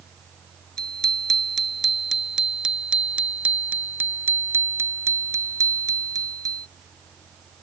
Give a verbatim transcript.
(no speech)